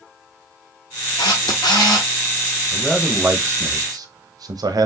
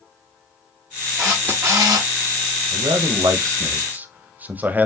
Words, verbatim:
I rather like snakes, since I have